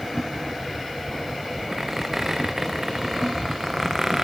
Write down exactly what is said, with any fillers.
(no speech)